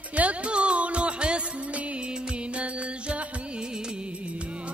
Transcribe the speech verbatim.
يكون حصني من الجحيم.